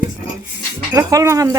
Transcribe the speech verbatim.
খোল মাখান